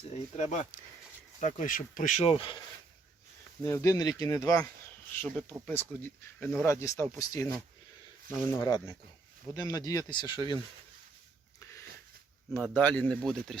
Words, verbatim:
І треба також, щоб пройшов не один рік і не два, щоб прописку виноград дістав постійно на винограднику. Будемо надіятися, що він надалі не буде тріскати.